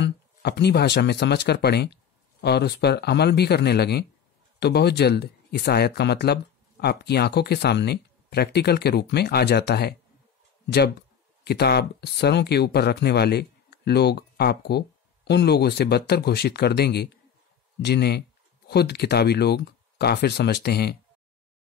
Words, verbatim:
अपनी भाषा में समझकर पढ़ें और उस पर अमल भी करने लगें तो बहुत जल्द इस आयत का मतलब आपकी आंखों के सामने प्रैक्टिकल के रूप में आ जाता है। जब किताब सरों के ऊपर रखने वाले लोग आपको उन लोगों से बदतर घोषित कर देंगे जिन्हें खुद किताबी लोग काफिर समझते हैं।